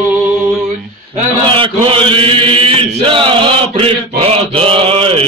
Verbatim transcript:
на колінця припадай.